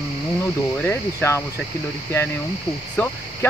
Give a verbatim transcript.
un odore, diciamo, c'è chi lo ritiene un puzzo, che